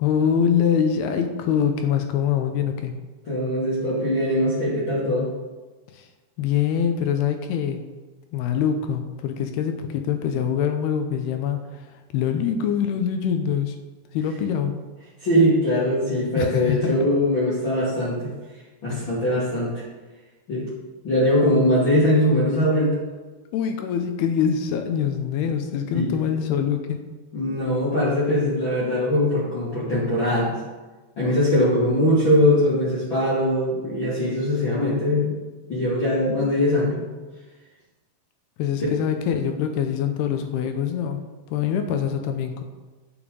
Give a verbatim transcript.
Hola, Yaiko, ¿qué más? ¿Cómo vamos? ¿Bien o qué? Entonces, papi, veremos que qué tal todo. Bien, pero ¿sabe qué? Maluco, porque es que hace poquito empecé a jugar un juego que se llama La Liga de las Leyendas. ¿Sí lo ha pillado? Sí, claro, sí, parce, de hecho me gusta bastante, bastante, bastante. Y ya llevo como más de diez años jugando solamente. Uy, ¿cómo así que diez años, ne? ¿Usted es que no Y toma el sol o qué? no, parce, pues la verdad lo juego por, como por temporadas. Hay meses que lo juego mucho, otros meses paro, y así sucesivamente. Y llevo ya más de diez años. Pues es que, ¿sabe qué? Yo creo que así son todos los juegos, ¿no? Pues a mí me pasa eso también. co-